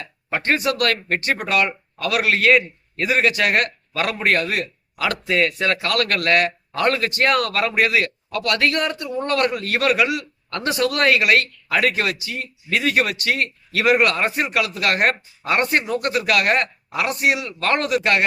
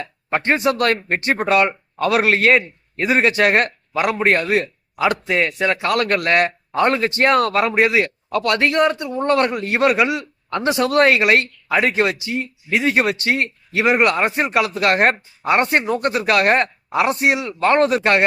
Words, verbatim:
பட்டியல் சமுதாயம் வெற்றி பெற்றால் அவர்கள் ஏன் எதிர்கட்சியாக வர முடியாது? அடுத்து சில காலங்கள்ல ஆளுங்கட்சியா வர முடியாது. அப்போ அதிகாரத்தில் உள்ளவர்கள் இவர்கள் அந்த சமுதாயங்களை அடிக்க வச்சு மிதிக்க வச்சு இவர்கள் அரசியல் காலத்துக்காக அரசியல் நோக்கத்திற்காக அரசியல் வாழ்வதற்காக